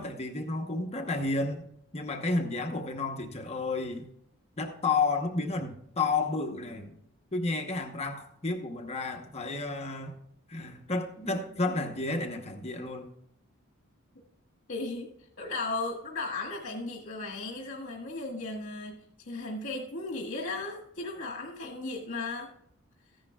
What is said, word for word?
tại vì Venom cũng rất là hiền, nhưng mà cái hình dáng của Venom thì trời ơi, đắt to, nó biến hình to bự này, tôi nghe cái hàm răng khủng khiếp của mình ra thấy ờ, rất rất rất là dễ để làm phản diện luôn. Thì lúc đầu lúc đầu ảnh là phản diện rồi bạn, xong rồi mới dần dần à, trở thành phe chính nghĩa đó, chứ lúc đầu ảnh phản diện mà.